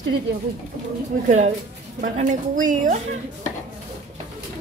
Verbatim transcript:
Jadi dia kuwi kuwi makane kuwi.